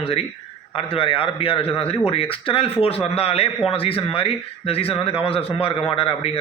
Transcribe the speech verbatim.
சரி, அடுத்து வேறு யார் பிஆர் வச்சிருந்தாலும் சரி, ஒரு எக்ஸ்டர்னல் ஃபோர்ஸ் வந்தாலே போன சீசன் மாதிரி இந்த சீசன் வந்து கமல் சார் சும்மா இருக்க மாட்டார் அப்படிங்கிற